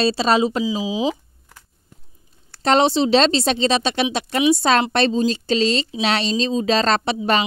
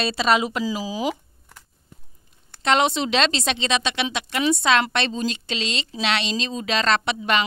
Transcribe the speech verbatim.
terlalu penuh. Kalau sudah bisa kita tekan-tekan sampai bunyi klik. Nah, ini udah rapat banget.